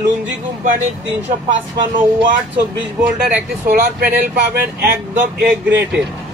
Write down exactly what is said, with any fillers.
লুঞ্জি কোম্পানির তিনশো পাঁচপান্ন ওয়াট চব্বিশ ভোল্টের একটি সোলার প্যানেল পাবেন একদম এ গ্রেডের।